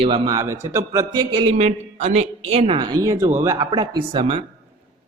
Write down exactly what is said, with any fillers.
દેવામાં આવે છે। તો પ્રત્યેક એલિમેન્ટ અને એના અહીંયા જો હવે આપણા કિસ્સામાં